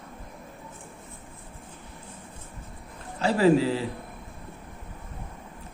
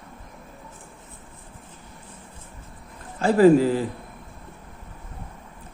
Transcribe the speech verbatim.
అయిపోయింది.